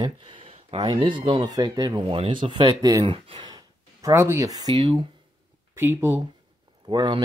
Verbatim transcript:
All right, and this is going to affect everyone. It's affecting probably a few people where I'm